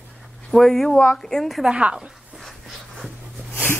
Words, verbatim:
where you walk into the house.